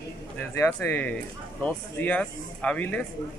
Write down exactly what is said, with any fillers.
Desde hace dos días hábiles